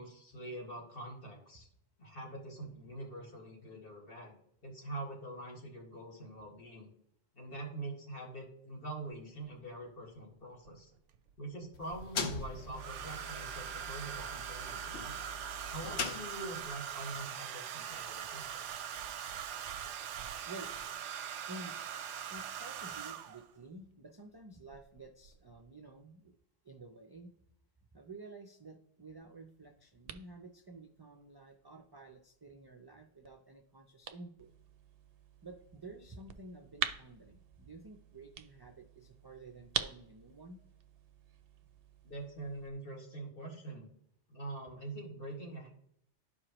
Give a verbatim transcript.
mostly about context. A habit isn't universally good or bad. It's how it aligns with your goals and well-being. And that makes habit evaluation a very personal process, which is probably why self-reflection is such a critical component. I want to hear you reflect on your habits and Well, um, I try to do it weekly, but sometimes life gets, um, you know, in the way. I've realized that without reflection, habits can become like autopilot steering your life without any conscious input. But there's something I've been pondering. Do you think breaking a habit is harder than forming a new one? That's an interesting question. Um, I think breaking a